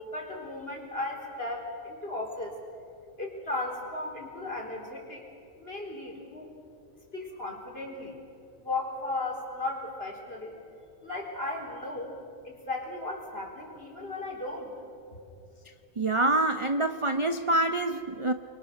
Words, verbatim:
But the moment I step into office, it transformed into the energetic main lead who speaks confidently, walk fast, not professionally, like I know exactly what's happening even when I don't. Yeah, and the funniest part is uh,